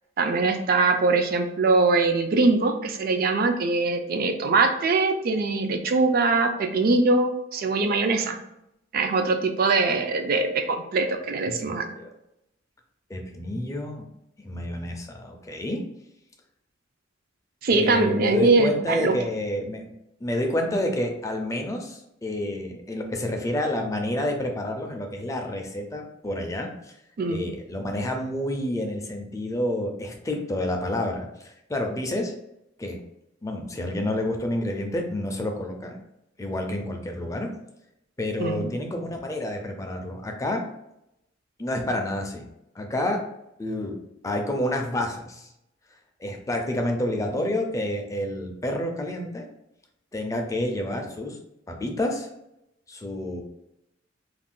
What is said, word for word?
También está, por ejemplo, el gringo, que se le llama, que tiene tomate, tiene lechuga, pepinillo, cebolla y mayonesa. Es otro tipo de, de- de completo que le decimos acá. Pepinillo, pepinillo y mayonesa, ¿ok? Sí, Eh, me también doy y cuenta está el de loco. que me, me doy cuenta de que al menos eh, en lo que se refiere a la manera de prepararlos, en lo que es la receta por allá, Mm, eh, lo maneja muy en el sentido estricto de la palabra. Claro, dices que, bueno, si a alguien no le gusta un ingrediente, no se lo colocan, igual que en cualquier lugar, pero mm, tienen como una manera de prepararlo. Acá no es para nada así. Acá l- hay como unas bases. Es prácticamente obligatorio que el perro caliente tenga que llevar sus papitas, su